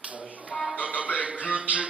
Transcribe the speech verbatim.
Хорошо.